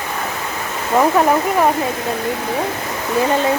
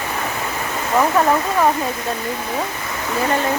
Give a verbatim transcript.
వంకలు వంకగా వస్తున్నాయి చూడండి నీళ్ళు నీళ్ళలో